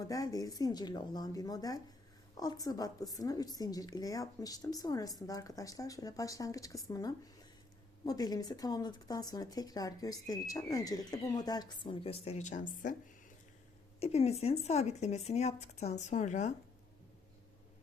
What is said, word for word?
Model değil, zincirli olan bir model. Alt tığ battısını üç zincir ile yapmıştım. Sonrasında arkadaşlar şöyle başlangıç kısmını modelimizi tamamladıktan sonra tekrar göstereceğim. Öncelikle bu model kısmını göstereceğim size. İpimizin sabitlemesini yaptıktan sonra